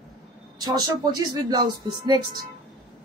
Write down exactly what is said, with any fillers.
ছশো পঁচিশ with blouse piece. Next.